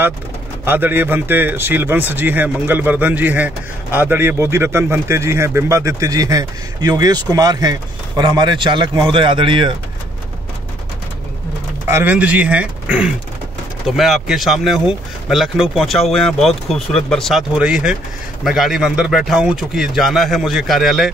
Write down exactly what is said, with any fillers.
आदरणीय भंते शीलवंश जी हैं, मंगलवर्धन जी हैं, आदरणीय बोधिरतन भंते जी हैं, बिंबादित्य जी हैं, योगेश कुमार हैं और हमारे चालक महोदय आदरणीय अरविंद जी हैं। तो मैं आपके सामने हूँ। मैं लखनऊ पहुँचा हुआ हूँ। बहुत खूबसूरत बरसात हो रही है। मैं गाड़ी में अंदर बैठा हूँ, चूँकि जाना है मुझे कार्यालय।